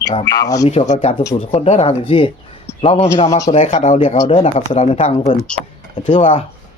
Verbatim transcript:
ครับเอามีโชคกับอาจารย์สุดๆทุกคนเด้อนะครับพี่เราเพิ่นพี่น้องมาตัวใดคัดเอาเรียกเอาเด้อนะครับสำหรับในทางของเพิ่นถือว่า